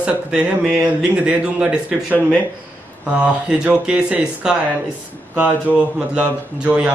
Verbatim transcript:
सकते हैं, मैं लिंक दे दूंगा डिस्क्रिप्शन में। आ, ये जो केस है इसका एंड इसका जो मतलब जो यहाँ